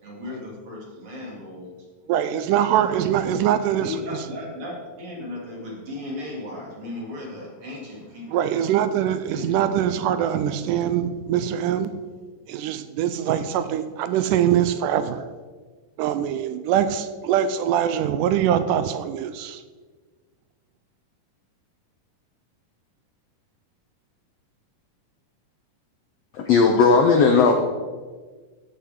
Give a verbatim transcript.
and we're the first landlords. Right. It's not hard. It's not. It's not that it's, Meaning not it's not not skin or nothing, but D N A wise, meaning we're the ancient people. right. It's not that it, it's not that it's hard to understand, Mister M. It's just this is like something I've been saying this forever. You know what I mean? Lex, Lex, Elijah. What are your thoughts on this? Yo, bro, I'm in and out.